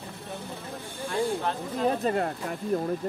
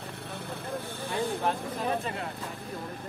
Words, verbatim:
बहुत जगह काफी